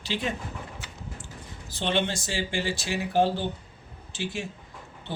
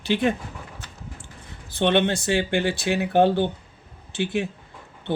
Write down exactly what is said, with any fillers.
ठीक है। सोलह में से पहले छः निकाल दो, ठीक है।